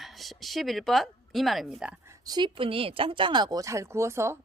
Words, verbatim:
십일 번 이 말입니다. 수입분이 짱짱하고 잘 구워서